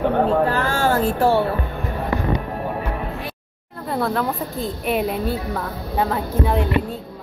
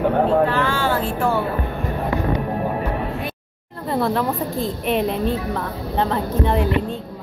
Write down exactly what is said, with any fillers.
Me cagan y todo. Lo que encontramos aquí, el enigma, la máquina del enigma.